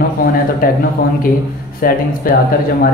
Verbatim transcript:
Tecno phone है तो Tecno phone के सेटिंग्स पे आकर जो हमारे